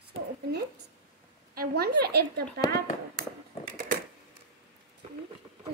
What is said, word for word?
So open it. I wonder if the bag